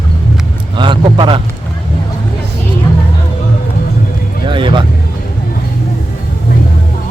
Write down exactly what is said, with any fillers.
아, 꽃 봐라. 야, 얘 봐.